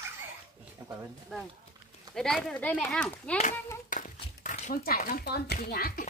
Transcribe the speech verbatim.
Em cảm ơn. Vâng. Về đây, về đây mẹ nào. Nhanh nhanh nhanh. Không chạy năm con thì ngã.